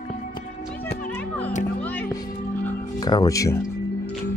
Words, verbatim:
Короче,